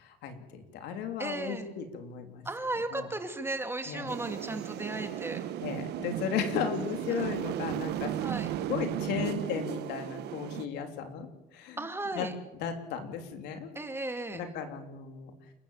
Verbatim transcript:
入っていて、あれえは美味しえ。いと思いまああ、したけ良かったど。ですね。美味しいもええ。のにちゃんと出会えて。ええ、で、それが面白いのが、なんかすはい。ごいチェーン店みたいなコーヒー屋さんあ、はだい。だったんですね。ええええええ。だからあの